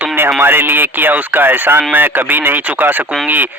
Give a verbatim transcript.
तुमने हमारे लिए किया उसका एहसान मैं कभी नहीं चुका सकूंगी।